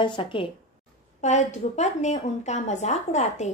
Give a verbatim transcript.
सके। पर द्रुपद ने उनका मजाक उड़ाते